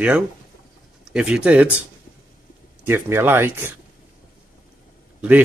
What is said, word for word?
video. If you did, give me a like. Leave